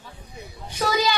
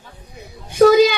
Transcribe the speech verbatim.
सूर्य